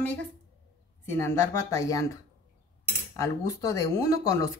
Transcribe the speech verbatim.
amigas, sin andar batallando. Al gusto de uno, con los